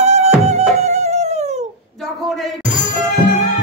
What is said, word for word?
যখন এই